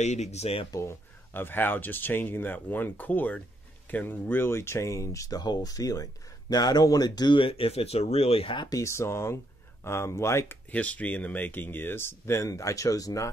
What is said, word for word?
great example of how just changing that one chord can really change the whole feeling. Now, I don't want to do it if it's a really happy song, um, like History in the Making is, then I chose not